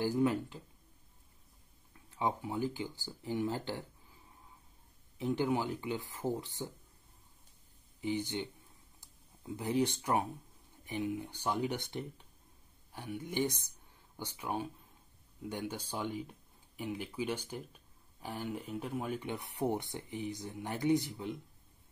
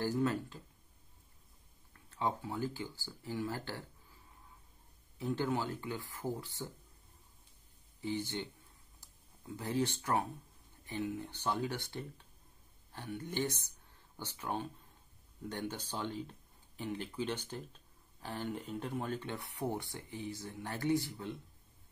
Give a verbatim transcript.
arrangement of molecules in matter, intermolecular force is very strong in solid state and less strong than the solid in liquid state, and intermolecular force is negligible